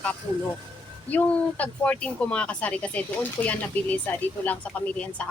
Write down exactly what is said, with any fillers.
kapuno. Yung tag fourteen ko mga kasari kasi doon ko yan nabili sa dito lang sa pamilihan sa